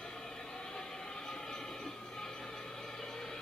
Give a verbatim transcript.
(no speech)